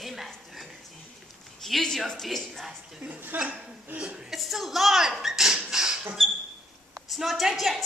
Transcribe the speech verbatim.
Hey, master. Here's your fish, master. It's still alive. It's not dead yet.